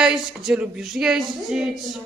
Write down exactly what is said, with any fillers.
Cześć, gdzie lubisz jeździć?